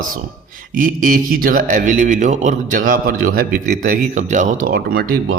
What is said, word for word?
पास हो, ये एक ही जगह अवेलेबल हो और जगह पर जो है विक्रेता की कब्जा हो, तो ऑटोमेटिक